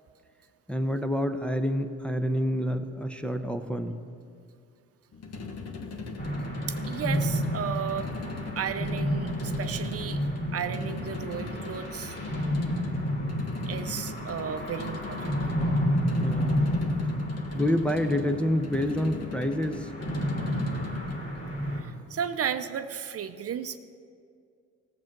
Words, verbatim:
And what about ironing ironing la- a shirt often? Yes, uh, ironing, especially ironing the road clothes, is uh, very important. Yeah. Do you buy detergents based on prices? Sometimes, but fragrance